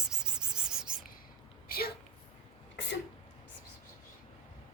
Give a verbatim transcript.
Kızım.